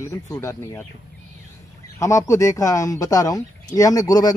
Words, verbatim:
लेकिन फ्रूट आज नहीं आते। हम आपको देखा हम बता रहा हूँ, ये हमने ग्रो बैग